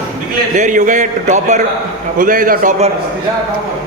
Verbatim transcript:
There you get topper. Uday is a topper.